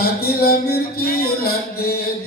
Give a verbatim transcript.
किला मिर्ची लगे